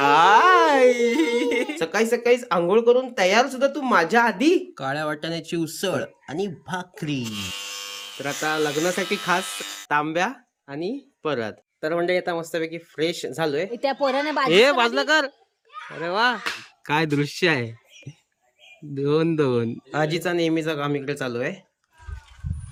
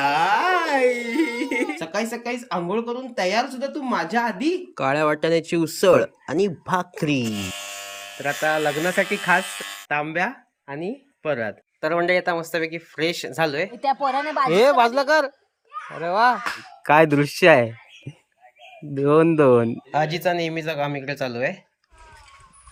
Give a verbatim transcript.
आई सकाळी सकाळीच आंघोळ करून तयार सुद्धा तू माझ्या आधी. काळ्या वाटाण्याची उसळ आणि भाकरी. तर आता लग्नासाठी खास तांब्या आणि परत. तर म्हणजे आता मस्तपैकी फ्रेश झालोय. त्या पोराने हे बाजूला कर. अरे वा काय दृश्य आहे. दोन दोन आजीचा नेहमीचा काम इकडे चालू आहे.